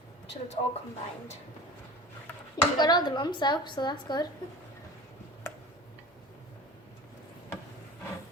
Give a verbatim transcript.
until it's all combined. You've got all the lumps out, so that's good.